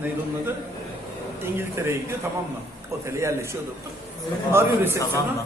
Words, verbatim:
Neydi onun adı? İngiltere'ye gidiyor, tamam mı? Otele yerleşiyordu. Evet. Arıyor resepsiyonu.